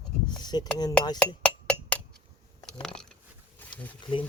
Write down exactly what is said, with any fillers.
sitting in nicely. Yeah, need to clean